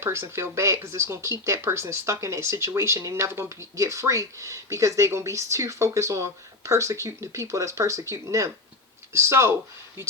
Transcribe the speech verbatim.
person feel bad, because it's going to keep that person stuck in that situation. They're never going to get free because they're going to be too focused on persecuting the people that's persecuting them. So you